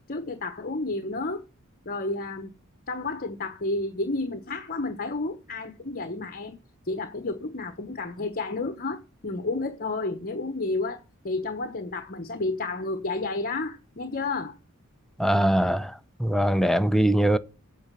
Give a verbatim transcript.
trước khi tập phải uống nhiều nước. Rồi à, trong quá trình tập thì dĩ nhiên mình khát quá mình phải uống, ai cũng vậy mà em. Chị tập thể dục lúc nào cũng cầm theo chai nước hết, nhưng mà uống ít thôi. Nếu uống nhiều á thì trong quá trình tập mình sẽ bị trào ngược dạ dày đó, nghe chưa? À, vâng, để em ghi nhớ.